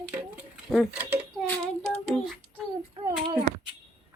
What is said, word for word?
Mm.